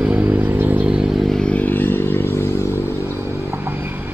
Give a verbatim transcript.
(no speech)